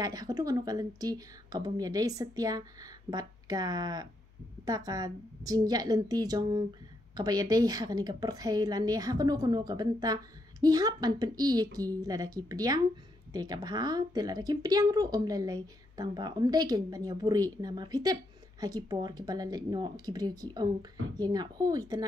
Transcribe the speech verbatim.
hakaduk anu kalanti kabom ya dai setia bat ka taka jingya lenti jong kabaya dai hakani ka perthai lane hakanu kuno ka benta ngihap an pen i ki ladaki pediang te ka baha te ladaki pediang ru om lalai tang ba om dai ken ban ya buri na mar phitep haki por ki balalet no ki bri ki ong yenga o itana